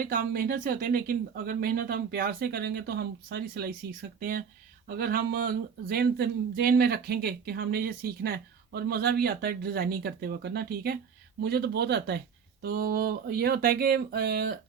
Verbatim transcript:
काम मेहनत से होते हैं, लेकिन अगर मेहनत हम प्यार से करेंगे तो हम सारी सिलाई सीख सकते हैं। अगर हम ज़हन ज़हन में रखेंगे कि हमने ये सीखना है, और मज़ा भी आता है डिज़ाइनिंग करते वक्त ना, ठीक है, मुझे तो बहुत आता है। तो ये होता है कि